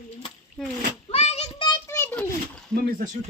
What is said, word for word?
मम्मीचा शूट